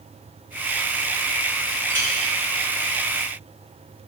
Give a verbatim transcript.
(no speech)